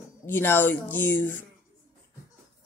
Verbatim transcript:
you know, you've